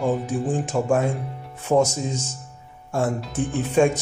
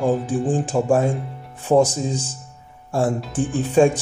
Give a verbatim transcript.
of the wind turbine forces and the effects